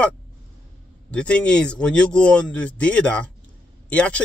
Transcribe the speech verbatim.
But the thing is, when you go on this data, it actually